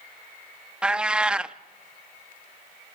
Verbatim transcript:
(no speech)